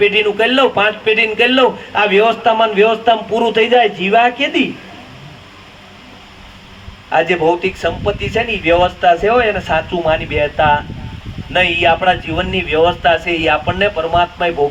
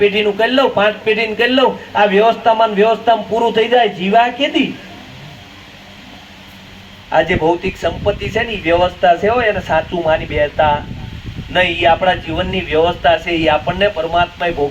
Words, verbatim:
પેઢીનું કરી લઉં, પાંચ પેઢીનું કરી લઉં, આ વ્યવસ્થામાં વ્યવસ્થામાં પૂરું થઈ જાય. જીવા કેદી આજે ભૌતિક સંપત્તિ છે ને એ વ્યવસ્થા છે, હોય એને સાચું માની બેસતા નહીં. એ આપણા જીવનની વ્યવસ્થા છે, એ આપણને પરમાત્માએ